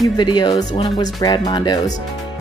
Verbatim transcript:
few videos. One of them was Brad Mondo's.